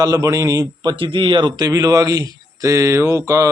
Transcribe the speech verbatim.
ਗੱਲ ਬਣੀ ਨਹੀਂ, ਪੱਚੀ ਤੀਹ ਹਜ਼ਾਰ ਉੱਤੇ ਵੀ ਲਵਾ ਗਈ ਤੇ ਉਹ